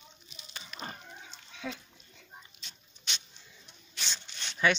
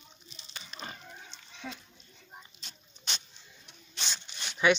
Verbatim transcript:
Thấy